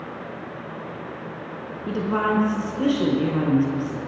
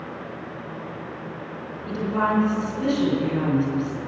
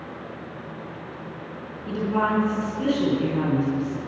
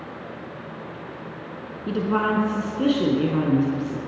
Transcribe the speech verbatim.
He declined suspicion behind this persistence.